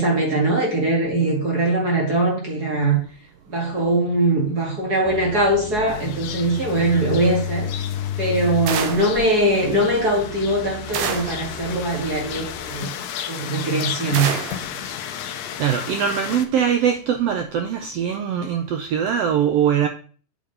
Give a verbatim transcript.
esa meta, ¿no? De querer eh, correr la maratón, que era bajo, un, bajo una buena causa, entonces dije, bueno, lo voy a hacer, pero no me, no me cautivó tanto como para hacerlo a diario, por recreación. Claro, ¿y normalmente hay de estos maratones así en, en tu ciudad o, o era